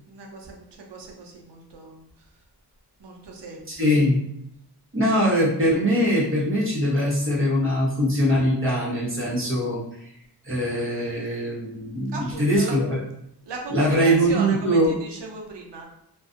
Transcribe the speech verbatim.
una cosa, cioè cose così molto, molto semplici. Sì, no, eh, per me, per me ci deve essere una funzionalità, nel senso, eh, il Appunto, tedesco la, la l'avrei comunicazione, come ti voluto. dicevo prima.